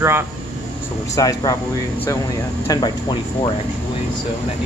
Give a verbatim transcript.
drop. So their size probably, it's only a ten by twenty-four actually, so that